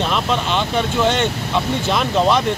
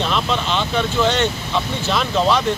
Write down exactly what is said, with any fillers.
यहाँ पर आकर जो है अपनी जान गंवा देते